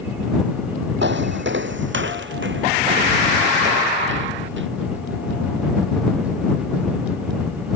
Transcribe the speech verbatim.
(no speech)